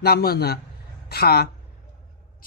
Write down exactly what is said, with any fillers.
那么呢，它